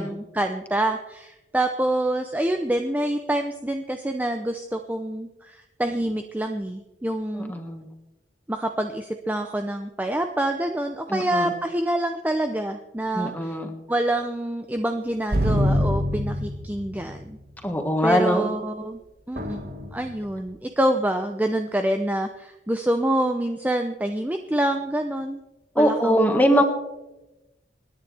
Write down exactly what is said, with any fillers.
kanta. Tapos ayun din, may times din kasi na gusto kong tahimik lang, eh, yung Mm. makapag-isip lang ako ng payapa gano'n o kaya Mm. pahinga lang talaga na Mm. walang ibang ginagawa o pinakikinggan. Oo nga Pero 'no? mm, ayun. Ikaw ba, gano'n ka rin na gusto mo minsan tahimik lang gano'n? Wala kang Oo, may mga